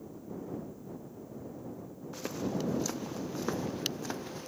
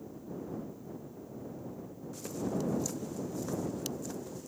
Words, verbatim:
(no speech)